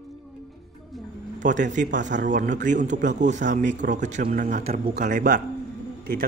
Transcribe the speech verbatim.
Potensi pasar luar negeri untuk pelaku usaha mikro kecil menengah terbuka lebar. Tidak